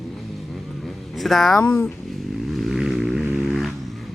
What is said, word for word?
สนาม